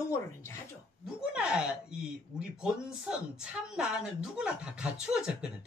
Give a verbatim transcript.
응원을 이제 하죠. 누구나 이 우리 본성 참나는 누구나 다 갖추어졌거든.